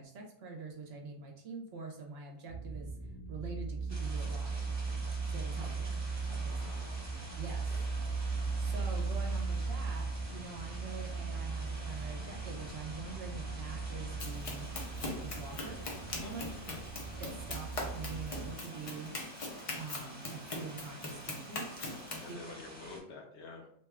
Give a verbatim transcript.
Sex predators, which I need my team for, so my objective is related to keeping you alive. So it's helpful. Yes. So going on with that, you know, I know that A I has a primary objective, which I'm wondering if that is the blocker moment that stops me able to do um, food conscious thinking. And then when you remove that, yeah.